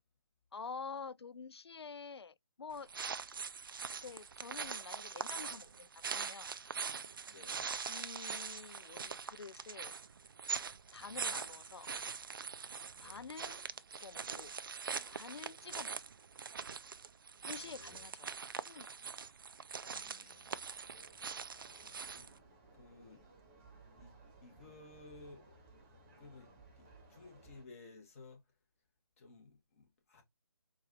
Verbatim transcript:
어 동시에 뭐 네 저는 만약에 네 명이서 먹는다 그러면 네. 이 요리 그릇을 반으로 나누어서 반은 구워 먹고 반은 찍어 먹고 동시에 가능하죠. 음. 그, 이거, 그 중국집에서 좀